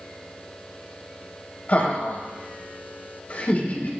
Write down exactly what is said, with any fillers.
Ha ha.